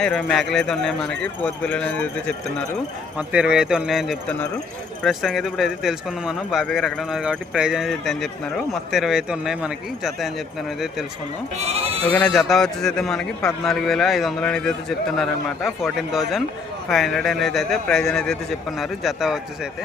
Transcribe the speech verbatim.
ఇరవై మేకలు అయితే ఉన్నాయి మనకి, పోతు పిల్లలు అయితే చెప్తున్నారు. మొత్తం ఇరవై అయితే ఉన్నాయని చెప్తున్నారు. ప్రస్తుతానికి అయితే ఇప్పుడు అయితే తెలుసుకుందాం మనం. బాబాయ్ గారు ఎక్కడ ఉన్నారు కాబట్టి ప్రైజ్ అనేది అని చెప్తున్నారు. మొత్తం ఇరవై అయితే ఉన్నాయి మనకి, జత అని చెప్తున్నారు అయితే తెలుసుకుందాం. ఓకేనా, జత వచ్చేసి అయితే మనకి పద్నాలుగు వేల ఐదు వందలు అనేది అయితే చెప్తున్నారు అనమాట. ఫోర్టీన్ థౌజండ్ ఫైవ్ హండ్రెడ్ అనేది అయితే ప్రైజ్ అనేది అయితే చెప్తున్నారు జత వచ్చేసి అయితే.